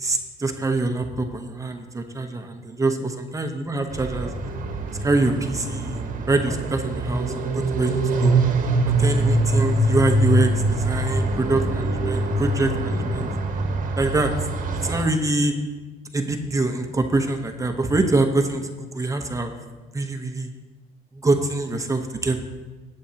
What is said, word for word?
just carry your laptop on your hand with your charger and then just, or sometimes we even have chargers, just carry your P C, ride your scooter from the house and go to where you need to go. Attend meetings, U I U X, design, product management, project management, like that. It's not really a big deal in corporations like that, but for you to have gotten into Google, you have to have really, really gotten yourself together.